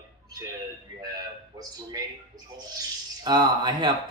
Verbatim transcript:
To, you have, what's the remaining? Which one? Uh, I have